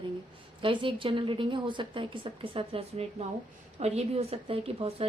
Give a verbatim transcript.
करेंगे। गाइस एक general reading है, हो सकता है कि सबके साथ रेजोनेट ना हो और ये भी हो सकता है कि बहुत सारे